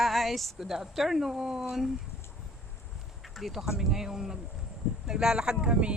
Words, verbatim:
Guys, good afternoon. Dito kami ngayong nag, naglalakad kami